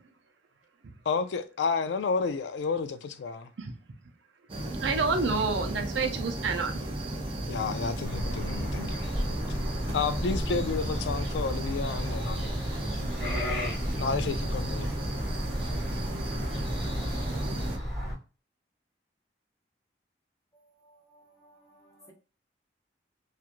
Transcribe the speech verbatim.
Okay. ఆ 'ఎనాన్' ఎవరు ఎవరు చెప్పొచ్చు కదా? I don't know. That's why I choose Anon. Yeah, yeah. Thank you, thank you, thank you. Uh, please play a beautiful song for Olivia and Anon. Now I feel it.